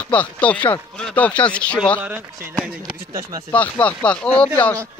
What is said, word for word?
Bak topşan. Topşan sikişi bak. Bak bak bak. Hop yavaş.